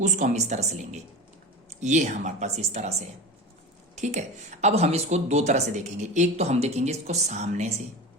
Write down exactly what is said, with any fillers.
उसको हम इस तरह से लेंगे, ये हमारे पास इस तरह से है, ठीक है। अब हम इसको दो तरह से देखेंगे, एक तो हम देखेंगे इसको सामने से,